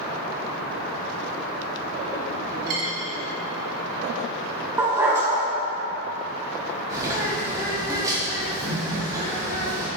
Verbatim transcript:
(no speech)